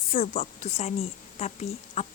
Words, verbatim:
sebuah keputusan ni. Tapi apa